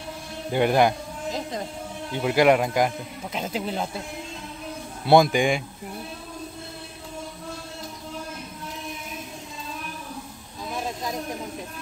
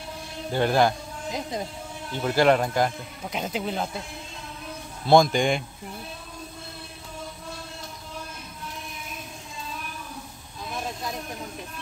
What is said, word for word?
¿De verdad? Este, ¿ves? ¿Y por qué lo arrancaste? Porque era este huilote. Monte, ¿eh? Sí. Vamos a arrancar este monte.